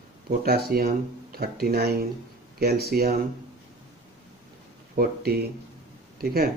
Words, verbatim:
Potassium thirty nine, calcium forty, ठीक है।